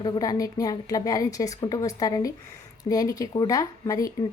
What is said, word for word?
ఇప్పుడు కూడా అన్నిటిని అట్లా బ్యాలెన్స్ చేసుకుంటూ వస్తారండి. దేనికి కూడా మరి ఇంత